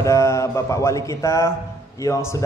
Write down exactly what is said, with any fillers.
Ada Bapak Wali kita yang sudah